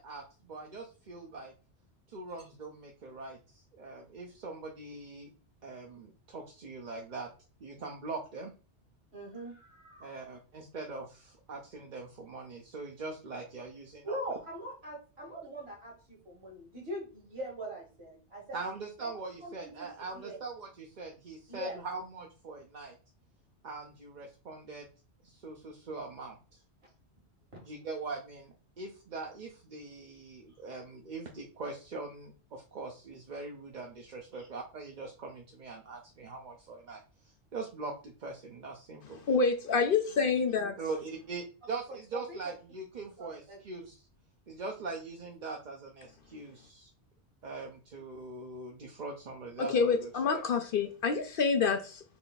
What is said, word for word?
asked, but I just feel like two wrongs don't make a right. Uh, if somebody um, talks to you like that, you can block them mm-hmm. uh, instead of asking them for money. So it's just like you're using. No, I'm not. Ask, I'm not the one that asked you for money. Did you hear what I said? I said. I understand what you said. I, I understand what you said. He said yes. How much for a night, and you responded so so so amount. Do you get what I mean? If that, if the, um, if the question, of course, is very rude and disrespectful, after you just coming to me and ask me how much for a night, just block the person. That's simple. Wait, are you saying that? So it, it just it's just like looking for excuse. It's just like using that as an excuse um, to defraud somebody. That's okay, wait, Oma Coffee, are you saying that